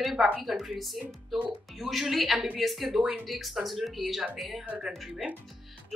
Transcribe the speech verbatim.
बाकी कंट्रीज से, तो यूजुअली एमबीबीएस के दो इनटेक्स कंसिडर किए जाते हैं हर कंट्री में।